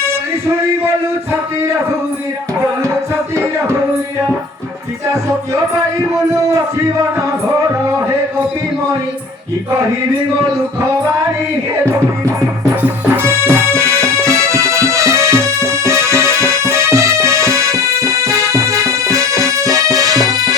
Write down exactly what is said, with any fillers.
শুনি বলো ছাতিরা হুইরা বলো ছাতিরা হুইরা পিতা সত্য পাই বলো আছিবন ঘর হে কপি মণি কি কহিবি মো দুঃখ বাণী হে কপি